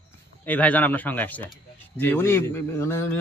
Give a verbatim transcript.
এই ভাইজান আপনার সঙ্গে আসছে? জি, উনি